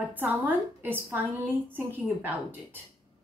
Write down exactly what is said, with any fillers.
but someone is finally thinking about it.